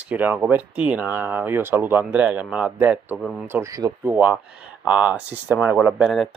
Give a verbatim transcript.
scrivere una copertina. Io saluto Andrea che me l'ha detto, non sono riuscito più a, a sistemare quella benedetta